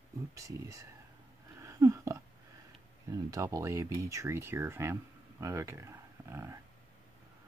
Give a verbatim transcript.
Oopsies. Getting a double A B treat here, fam. Okay. Uh,